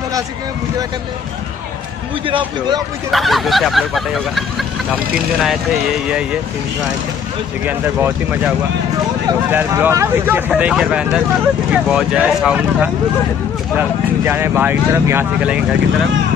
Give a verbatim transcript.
जैसे आप लोग पता ही होगा हम तीन जन आए थे, ये ये ये तीन जन आए थे, क्योंकि अंदर बहुत ही मज़ा हुआ। तो फिलहाल ब्लॉग नहीं कर पाए अंदर क्योंकि बहुत ज़्यादा साउंड था। तो फिलहाल जा रहे हैं बाहर की तरफ, यहाँ से निकलेंगे घर की तरफ।